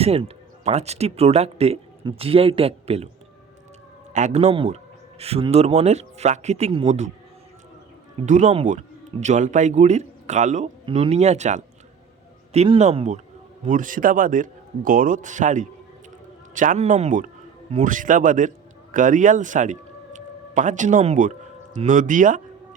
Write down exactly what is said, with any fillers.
Recent পাঁচটি প্রোডাক্টে GI tag পেল। এক নম্বর সুন্দরবনের প্রাকৃতিক মধু, দু নম্বর জলপাইগুড়ির কালো নুনিয়া চাল, তিন নম্বর মুর্শিদাবাদের গরদ শাড়ি, চার নম্বর মুর্শিদাবাদের কারিয়াল শাড়ি, পাঁচ নম্বর নদিয়া